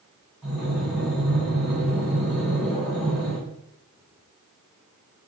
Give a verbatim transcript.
(no speech)